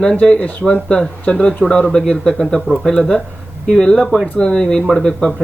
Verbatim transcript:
ಧನಂಜಯ್ ಯಶವಂತ್ ಚಂದ್ರಚೂಡ ಅವ್ರ ಬಗ್ಗೆ ಇರತಕ್ಕಂಥ ಪ್ರೊಫೈಲ್ ಅದ. ಇವೆಲ್ಲ ಪಾಯಿಂಟ್ಸ್ಗಳನ್ನ ನೀವು ಏನು ಮಾಡಬೇಕಪ್ಪ